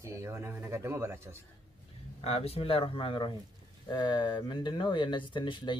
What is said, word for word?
የሆነ ነገር ደግሞ በላቸው። አ ቢስሚላሂር ረህማኒር ረሂም ምንድነው የነዚህ ትንሽ